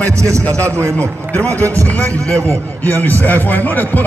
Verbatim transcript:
Jeremiah twenty-nine eleven. He understood. For I know the